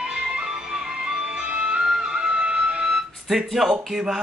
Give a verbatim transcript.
Stage-nya oke banget.